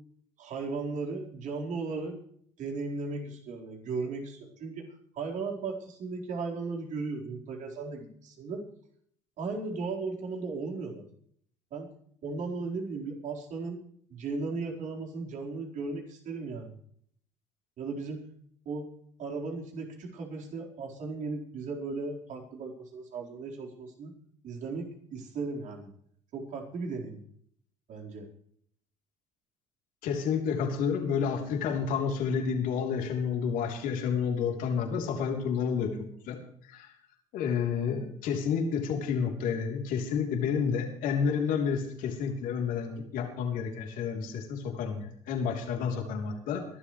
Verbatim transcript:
hayvanları canlı olarak deneyimlemek istiyorum, yani görmek istiyorum. Çünkü hayvanat bahçesindeki hayvanları görüyoruz. Mutlaka sen de gitmişsindir. Aynı doğal ortamında olmuyorlar. Ben ondan dolayı ne bileyim bir aslanın ceylanı yakalamasını canlı görmek isterim yani. Ya da bizim o arabanın içinde küçük kafeste aslanın gelip bize böyle farklı bakmasını, saldırmaya çalışmasını izlemek isterim yani. Çok farklı bir deneyim bence. Kesinlikle katılıyorum. Böyle Afrika'nın tam o söylediğin doğal yaşamın olduğu, vahşi yaşamın olduğu ortamlarda safari turları oluyor çok güzel. Ee, kesinlikle çok iyi bir noktaya değindin. Kesinlikle benim de emlerimden birisi kesinlikle ölmeden yapmam gereken şeyler listesine sokarım yani. En başlardan sokarım hatta.